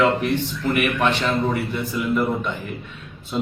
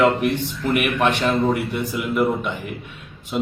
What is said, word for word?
Office Pune पाषाण road इथं cylinder road आहे.